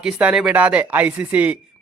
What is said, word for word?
പാകിസ്ഥാനെ വിടാതെ I C C